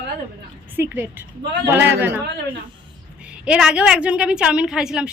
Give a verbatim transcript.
Secret বলা যাবে না। এর আগেও একজনকে আমি চাউমিন খাইছিলাম,